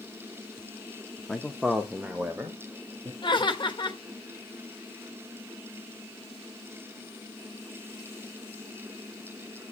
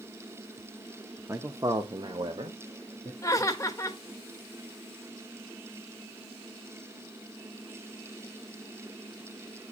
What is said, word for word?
Michael followed him, however.